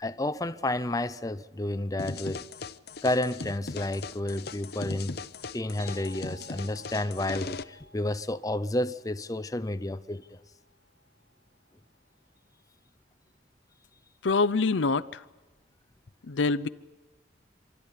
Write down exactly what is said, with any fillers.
I often find myself doing that with current trends like will people in fifteen hundred years understand why we we were so obsessed with social media filters? Probably not. They'll be